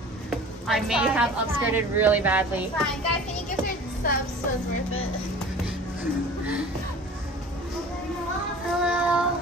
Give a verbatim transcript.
I may fine, have upskirted fine. really badly. It's fine. Guys, can you give her subs so it's worth it?